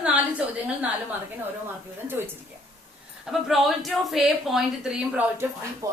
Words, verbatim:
നാല് ചോദ്യങ്ങൾ നാല് മാർക്കിന് ഓരോ മാർക്ക് വീതം ചോദിച്ചിരിക്കുക. അപ്പൊ പ്രോബിലിറ്റി ഓഫ് എ പോയിന്റ് ത്രീയും പ്രോബിലിറ്റി ഓഫ് ബി